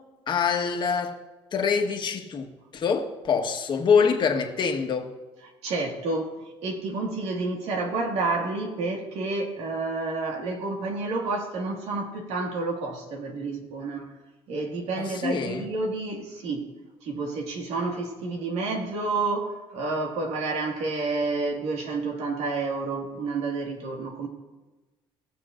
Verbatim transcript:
al tredici tutto, posso, voli permettendo. Certo, e ti consiglio di iniziare a guardarli perché eh, le compagnie low cost non sono più tanto low cost per Lisbona. E Ah dipende dai sì? periodi, sì, tipo se ci sono festivi di mezzo eh, puoi pagare anche duecentottanta euro un andata e ritorno.